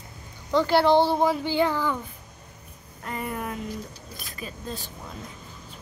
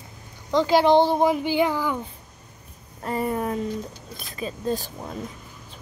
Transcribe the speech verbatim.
Look at all the ones we have. And let's get this one.